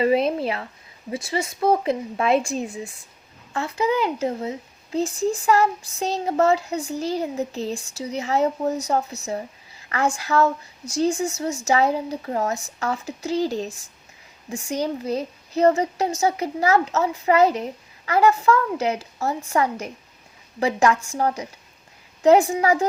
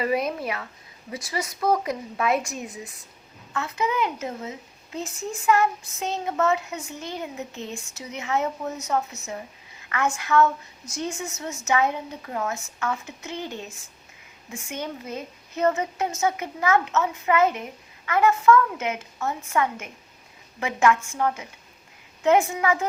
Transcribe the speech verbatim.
Jeremiah, which was spoken by Jesus. After the interval, we see Sam saying about his lead in the case to the higher police officer as how Jesus was died on the cross after three days. The same way, here victims are kidnapped on Friday and are found dead on Sunday. But that's not it. There is another